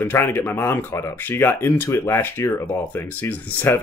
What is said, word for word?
been trying to get my mom caught up. She got into it last year, of all things, season seven.